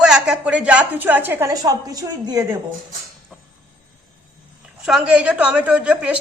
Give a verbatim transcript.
এক এক করে যা কিছু আছে এখানে সব কিছুই দিয়ে দেব। সঙ্গে এই যে টমেটোর যে পেস্ট